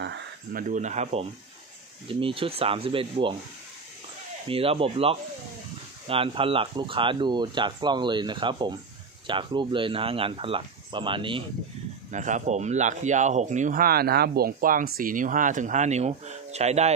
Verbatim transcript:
มาดูนะครับผมจะมีชุดสามสิบเอ็ดบ่วงมีระบบล็อกงานพันหลักลูกค้าดูจากกล้องเลยนะครับผมจากรูปเลยนะงานพันหลักประมาณนี้นะครับผมหลักยาวหกนิ้วห้านะฮะบ่วงกว้างสี่นิ้วห้าถึงห้านิ้วใช้ได้